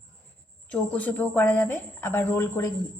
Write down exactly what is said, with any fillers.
চৌকো শেপেও করা যাবে, আবার রোল করে